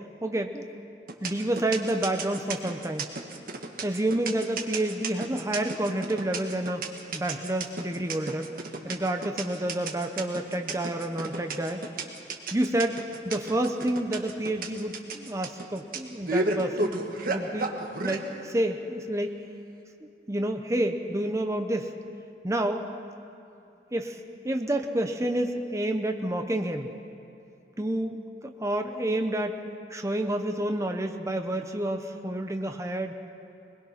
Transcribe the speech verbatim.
Okay, leave aside the background for some time. Assuming that the PhD has a higher cognitive level than a bachelor's degree holder, regardless of whether the bachelor was a tech guy or a non-tech guy, you said the first thing that the PhD would ask of that person would be like, say, it's like, you know, hey, do you know about this? Now, if if that question is aimed at mocking him to or aimed at showing off his own knowledge by virtue of holding a higher